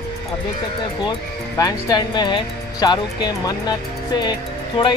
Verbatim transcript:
आप देख सकते हैं फोर्ट बैंड स्टैंड में है। शाहरुख के मन्नत से थोड़ा